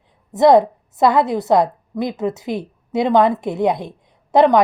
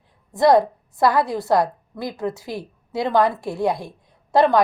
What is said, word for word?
जर सहा दिवसात मी पृथ्वी निर्माण केली आहे तर